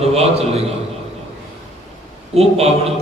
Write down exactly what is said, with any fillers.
ਪਰਵਾਹ ਚੱਲੇਗਾ ਉਹ ਪਾਵਨ